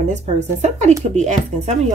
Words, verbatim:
This person, somebody could be asking, some of y'all